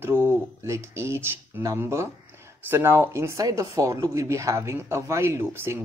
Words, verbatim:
through like each number. So now inside the for loop we'll be having a while loop saying